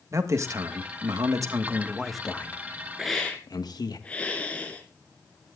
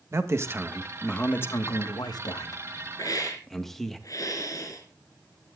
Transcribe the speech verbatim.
About this time, Muhammad's uncle and wife died, and he